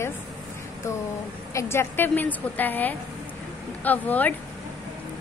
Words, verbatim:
तो adjective means होता है अ वर्ड